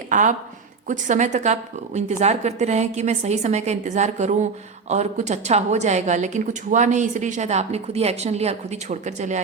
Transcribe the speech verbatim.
आप कुछ समय तक आप इंतज़ार करते रहे कि मैं सही समय का इंतज़ार करूं और कुछ अच्छा हो जाएगा, लेकिन कुछ हुआ नहीं, इसलिए शायद आपने खुद ही एक्शन लिया, खुद ही छोड़कर चले आए।